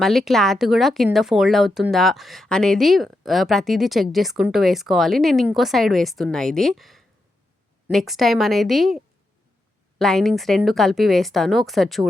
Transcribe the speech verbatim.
మళ్ళీ క్లాత్ కూడా కింద ఫోల్డ్ అవుతుందా అనేది ప్రతిదీ చెక్ చేసుకుంటూ వేసుకోవాలి. నేను ఇంకో సైడ్ వేస్తున్నా. ఇది నెక్స్ట్ టైం అనేది లైనింగ్స్ రెండు కలిపి వేస్తాను, ఒకసారి చూ